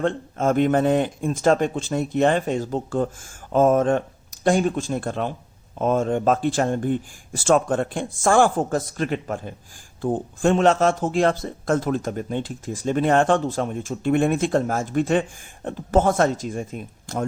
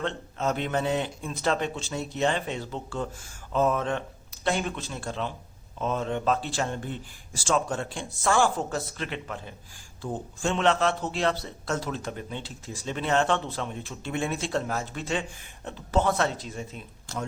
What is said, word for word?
अभी मैंने इंस्टा पे कुछ नहीं किया है, फेसबुक और कहीं भी कुछ नहीं कर रहा हूँ, और बाकी चैनल भी स्टॉप कर रखे हैं, सारा फोकस क्रिकेट पर है। तो फिर मुलाकात होगी आपसे। कल थोड़ी तबीयत नहीं ठीक थी इसलिए भी नहीं आया था, और दूसरा मुझे छुट्टी भी लेनी थी, कल मैच भी थे, तो बहुत सारी चीज़ें थी। और